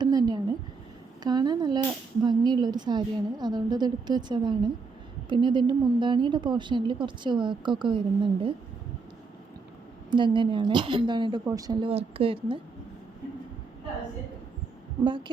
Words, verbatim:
പെട്ടെന്ന് തന്നെയാണ്. കാണാൻ നല്ല ഭംഗിയുള്ളൊരു സാരിയാണ്, അതുകൊണ്ട് ഇത് എടുത്ത് വെച്ചതാണ്. പിന്നെ ഇതിൻ്റെ മുന്താണിയുടെ പോർഷനിൽ കുറച്ച് വർക്കൊക്കെ വരുന്നുണ്ട്. ഇതെങ്ങനെയാണ് മുന്താണിയുടെ പോർഷനിൽ വർക്ക് വരുന്നത്. ബാക്കി